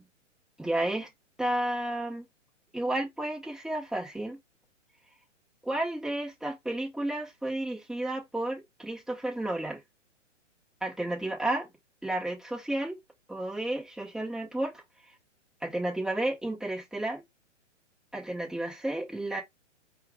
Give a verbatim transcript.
Ya esta igual puede que sea fácil. ¿Cuál de estas películas fue dirigida por Christopher Nolan? Alternativa A, La Red Social o de Social Network. Alternativa B, Interestelar. Alternativa C, La